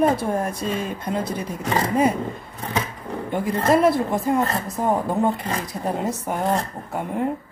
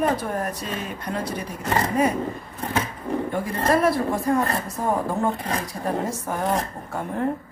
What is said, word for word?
잘라줘야지 바느질이 되기 때문에 여기를 잘라줄 거 생각하고서 넉넉히 재단을 했어요. 옷감을.